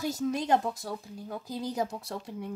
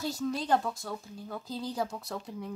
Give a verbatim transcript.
kriege ich ein Megabox-Opening. Okay, Megabox-Opening.